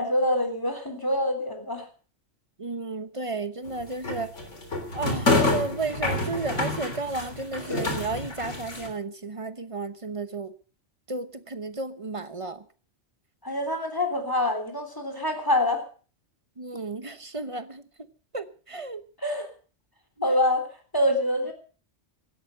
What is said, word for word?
说到了一个很重要的点吧。嗯，对，真的就是，啊，这个卫生就是，而且蟑螂真的是，你要一家发现了，你其他地方真的就，就就肯定就满了。而且它们太可怕了，移动速度太快了。嗯，是的。好吧，那我觉得这。